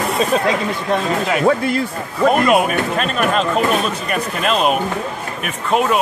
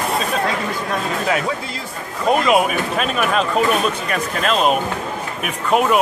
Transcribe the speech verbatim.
Thank you, Mister Cotto. What do you... What Cotto, do you, depending on how Cotto looks against Canelo, if Cotto